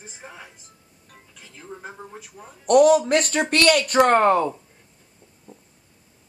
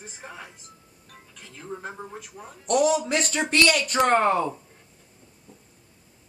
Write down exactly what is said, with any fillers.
disguise. Can you remember which one? Old Mister Pietro!